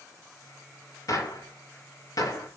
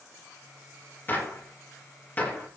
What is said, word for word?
(no speech)